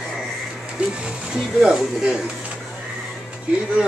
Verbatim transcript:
이 티브라 보면은 뒤가